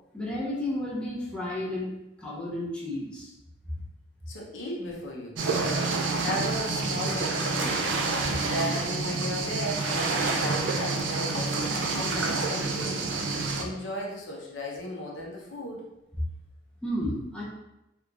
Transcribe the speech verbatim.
but everything will be fried and covered in cheese. So eat before you think. Have a small breakfast. And when you're there, have a conversation. Enjoy the socializing more than the food. Hmm, I